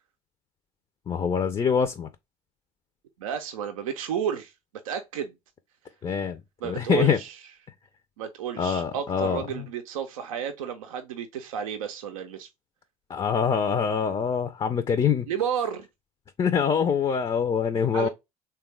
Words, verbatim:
ما هو برازيلي واسمر. بس ما انا بميك شور، بتاكد. تمام ما تمام بتقولش ما تقولش اه اكتر راجل اه بيتصاب في حياته لما حد بيتف عليه بس ولا يلمسه. اه اه عم كريم. نيمار. هو هو نيمار.